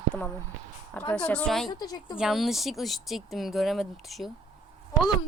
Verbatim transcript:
Tamam. Arkadaşlar şu an yanlışlıkla şut çektim. Göremedim tuşu. Oğlum